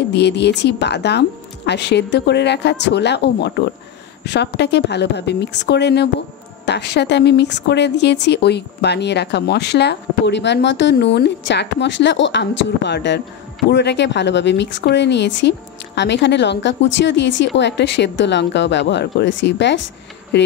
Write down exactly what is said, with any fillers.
দিয়ে দিয়েছি বাদাম আর সেদ্ধ করে রাখা ছোলা ও মটর। সবটাকে ভালোভাবে মিক্স করে নেব। তার সাথে আমি মিক্স করে দিয়েছি ওই বানিয়ে রাখা মশলা, পরিমাণ মতো নুন, চাট মশলা ও আমচুর পাউডার। পুরোটাকে ভালোভাবে মিক্স করে নিয়েছি। আমি এখানে লঙ্কা কুচিও দিয়েছি ও একটা সেদ্ধ লঙ্কাও ব্যবহার করেছি। ব্যাস